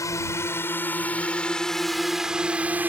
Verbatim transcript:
(no speech)